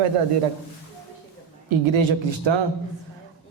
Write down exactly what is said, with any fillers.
verdadeira igreja cristã,